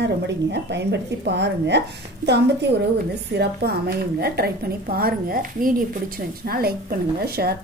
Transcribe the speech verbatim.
ரொம்படிங்க பயன்படுத்தி பாருங்க. தாம்பத்திய உறவு வந்து சிறப்பாக அமையுங்க. ட்ரை பண்ணி பாருங்க. வீடியோ பிடிச்சிருந்துச்சுன்னா லைக் பண்ணுங்க, ஷேர்